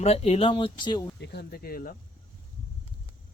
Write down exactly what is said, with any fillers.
আমরা এলাম হচ্ছে এখান থেকে এলাম